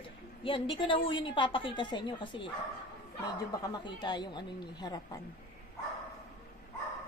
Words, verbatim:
Yan, hindi ko na ho yun ipapakita sa inyo kasi medyo baka makita yung ano ni harapan.